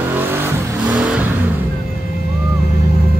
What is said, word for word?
(no speech)